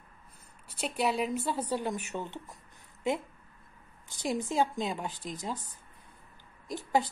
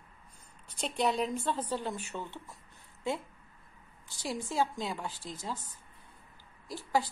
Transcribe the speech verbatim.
Çiçek yerlerimizi hazırlamış olduk ve çiçeğimizi yapmaya başlayacağız. İlk başta